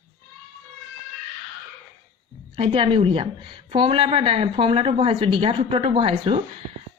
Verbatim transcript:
এতিয়া আমি উলিয়াম ফৰ্মুলাৰ পৰা ফৰ্মুলাটো বহাইছো দ্বিঘাত সূত্ৰটো বহাইছো